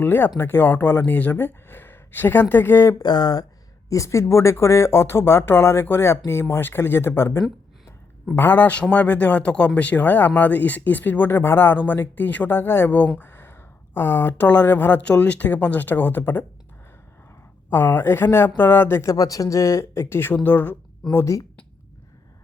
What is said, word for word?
করলে আপনাকে অটোওয়ালা নিয়ে যাবে। সেখান থেকে স্পিড বোটে করে অথবা ট্রলারে করে আপনি মহেশখালী যেতে পারবেন। ভাড়া সময় ভেদে হয়তো কম বেশি হয়। আমাদের স্পিড বোটের ভাড়া আনুমানিক তিনশো টাকা এবং ট্রলারের ভাড়া চল্লিশ থেকে পঞ্চাশ টাকা হতে পারে। এখানে আপনারা দেখতে পাচ্ছেন যে একটি সুন্দর নদী।